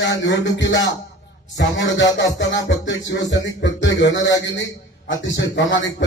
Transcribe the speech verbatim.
निवडणुकीला सामोरं जात असताना प्रत्येक शिवसैनिक प्रत्येक रणरागिणी अतिशय प्रामाणिक